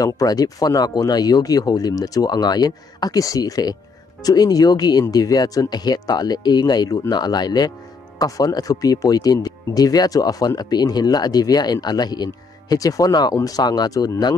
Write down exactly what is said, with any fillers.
tang pradip fana kona yogi holim na chu anga yen akisi hle chu in yogi in divya chun a he ta le e ngai lu na alai le kafon athupi poitin divya chu afon api in hinla divya in alahi in heche fona um sanga chu nang